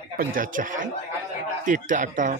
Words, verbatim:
penjajahan, tidak ada